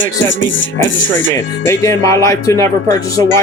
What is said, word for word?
accept me as a straight man. They did my life to never purchase a wife.